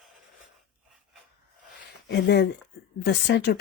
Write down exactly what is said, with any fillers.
And then the center